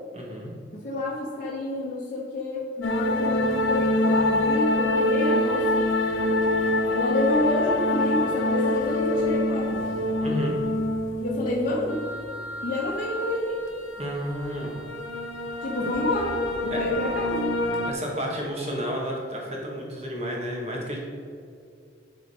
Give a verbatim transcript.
Eu fui lá, fiz carinho, não sei o quê. Na hora que eu fui falar comigo, eu peguei a moça, ela devolveu o documento, só que dessa vez eu não fechei a porta. Uhum. E eu falei, vamos? E ela veio atrás de mim. Uhum. Tipo, vambora, eu quero ir pra casa. Essa parte emocional, ela afeta muito os animais, né? Mais do que a gente